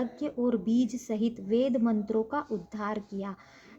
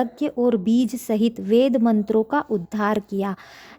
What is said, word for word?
यज्ञ और बीज सहित वेद मंत्रों का उद्धार किया।